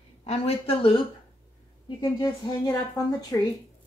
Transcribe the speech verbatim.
And with the loop, you can just hang it up on the tree